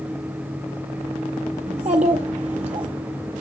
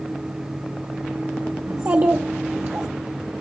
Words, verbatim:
Aduh.